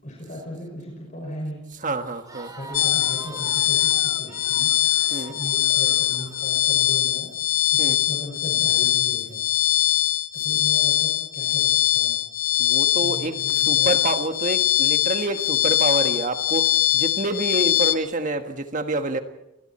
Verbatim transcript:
questo fatto che questi problemi ah, ah, ah. वो तो एक सुपर पावर, वो तो एक लिटरली एक सुपर पावर ही है। आपको जितने भी इंफॉर्मेशन है, जितना भी अवेलेबल